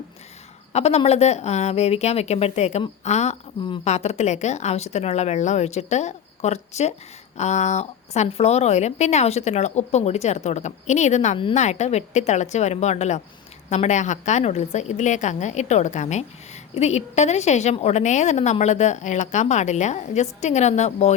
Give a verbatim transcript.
അപ്പോൾ നമ്മളത് വേവിക്കാൻ വെക്കുമ്പോഴത്തേക്കും ആ പാത്രത്തിലേക്ക് ആവശ്യത്തിനുള്ള വെള്ളം ഒഴിച്ചിട്ട് കുറച്ച് സൺഫ്ലവർ ഓയിലും പിന്നെ ആവശ്യത്തിനുള്ള ഉപ്പും കൂടി ചേർത്ത് കൊടുക്കാം. ഇനി ഇത് നന്നായിട്ട് വെട്ടിത്തിളച്ച് വരുമ്പോൾ ഉണ്ടല്ലോ നമ്മുടെ ഹക്ക നൂഡിൽസ് ഇതിലേക്ക് അങ്ങ് ഇട്ട് കൊടുക്കാമേ. ഇത് ഇട്ടതിന് ശേഷം ഉടനെ തന്നെ നമ്മളിത് ഇളക്കാൻ പാടില്ല. ജസ്റ്റ് ഇങ്ങനെ ഒന്ന് ബോയിൽ